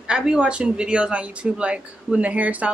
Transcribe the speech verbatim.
I be watching videos on YouTube like when the hairstyle